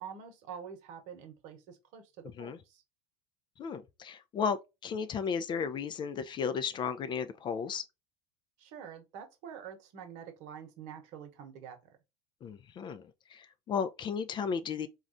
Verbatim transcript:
almost always happen in places close to the Hmm. poles. Hmm. Well, can you tell me, is there a reason the field is stronger near the poles? Sure, that's where Earth's magnetic lines naturally come together. Hmm. Well, can you tell me, do these